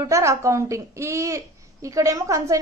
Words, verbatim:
Computer accounting. ఈ ఇక్కడేమో consignment